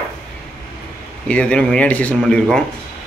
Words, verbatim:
இது வந்து mini addition பண்ணியிருக்கோம்.